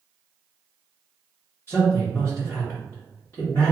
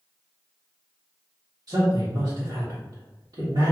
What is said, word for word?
Something must have happened. It